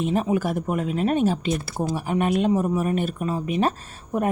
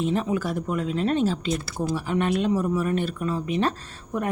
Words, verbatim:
உங்களுக்கு அது போல் வேணும்னா நீங்கள் அப்படி எடுத்துக்கோங்க. நல்ல மொறு மொறுன்னு இருக்கணும் அப்படின்னா ஒரு